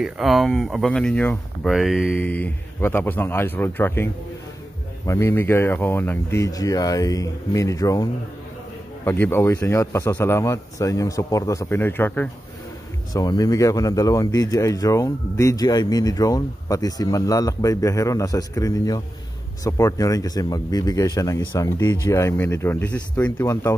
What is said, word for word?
Um, abangan ninyo by pagkatapos ng ice road tracking, mamimigay ako ng D J I mini drone pag-giveaway sa inyo at pasasalamat sa inyong suporta sa Pinoy Tracker. So mamimigay ako ng dalawang D J I drone, D J I mini drone, pati si Manlalakbay Biyahero nasa screen ninyo. Support nyo rin kasi magbibigay siya ng isang D J I mini drone. This is twenty-one thousand